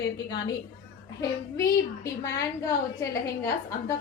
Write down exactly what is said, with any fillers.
గానీ heavy demand గా వచ్చే లెహెంగాస్ అంత